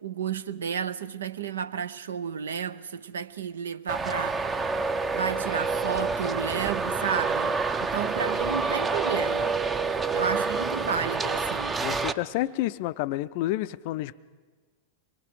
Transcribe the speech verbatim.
o gosto dela. Se eu tiver que levar para show, eu levo. Se eu tiver que levar para tirar foto, eu levo, sabe? Então, pra mim, eu acho que não vale. Você tá certíssima, Camila. Inclusive, você falando de